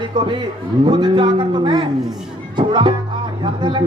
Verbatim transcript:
को भी खुद जाकर तो मैं छुड़ाया था, याद है?